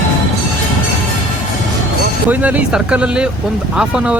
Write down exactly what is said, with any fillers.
finally ಸರ್ಕಲಲ್ಲಿ ಒಂದು half an hour